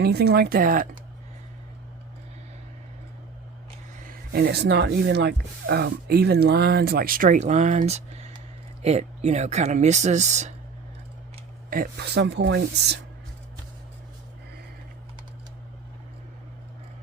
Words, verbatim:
anything like that. And it's not even like um, even lines, like straight lines. It, you know, kind of misses at some points.